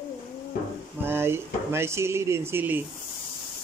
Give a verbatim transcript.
May may sili din, sili.